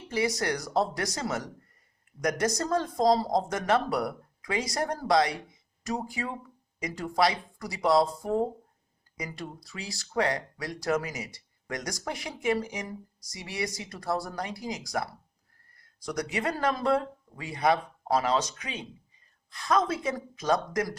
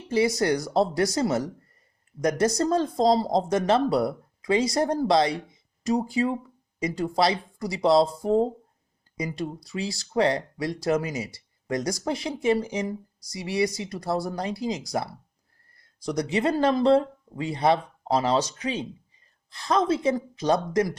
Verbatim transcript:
places of decimal, the decimal form of the number twenty-seven by two cubed into five to the power four into three square will terminate. Well, this question came in C B S E two thousand nineteen exam. So the given number we have on our screen. How we can club them